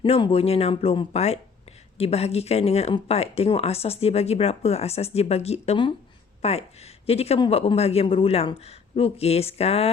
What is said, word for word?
Nombornya enam puluh empat dibahagikan dengan empat. Tengok asas dia bagi berapa? Asas dia bagi empat. Jadi kamu buat pembahagian berulang. Lukiskan